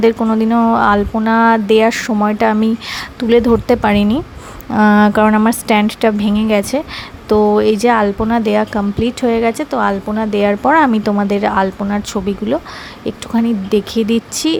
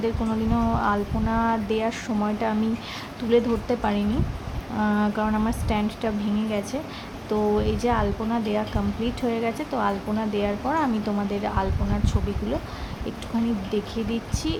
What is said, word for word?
ওদের কোনোদিনও আলপনা দেওয়ার সময়টা আমি তুলে ধরতে পারিনি, কারণ আমার স্ট্যান্ডটা ভেঙে গেছে। তো এই যে আলপনা দেয়া কমপ্লিট হয়ে গেছে। তো আলপনা দেওয়ার পর আমি তোমাদের আলপনার ছবিগুলো একটুখানি দেখিয়ে দিচ্ছি।